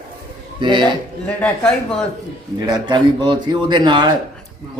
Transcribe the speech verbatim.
ਤੇ ਲੜਾਕਾ ਵੀ ਬਹੁਤ ਸੀ ਲੜਾਕਾ ਵੀ ਬਹੁਤ ਸੀ ਉਹਦੇ ਨਾਲ